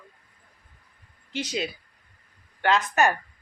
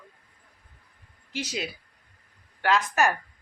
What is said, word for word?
কিসের? রাস্তার?